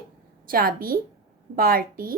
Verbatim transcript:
चाबी, बाल्टी,